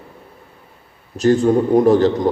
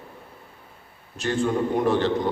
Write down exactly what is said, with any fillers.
झीज घेऊन उंडो घेतलो.